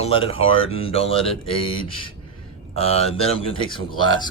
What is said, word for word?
Don't let it harden, don't let it age. Uh, then I'm gonna take some glass